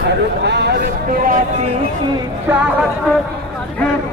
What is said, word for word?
सरदार की चाहत